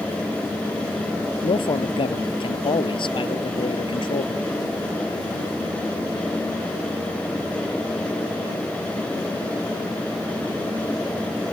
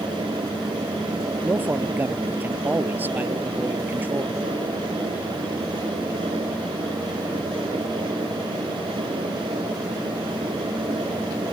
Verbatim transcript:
No form of government can always find it in global control.